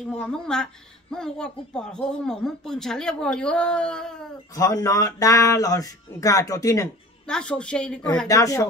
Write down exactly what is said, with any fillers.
หมอมึงมามึงว่ากูปอดโหหมอมึงปืนฉาเรียบร้อยเยอะขอนอดาหลอกาตัวที่หนึ่งดาโซเชียลดีกว่าดาโซ